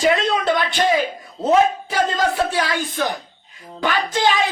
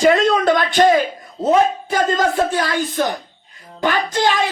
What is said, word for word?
തെളിവുണ്ട്. പക്ഷേ ഒറ്റ ദിവസത്തെ ആയുസ് പച്ചയായ